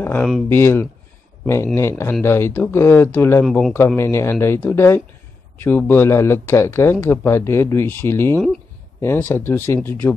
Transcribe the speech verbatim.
ambil magnet anda itu ke tulang bongkar magnet anda itu dan cubalah lekatkan kepada duit shilling ya, satu sen tujuh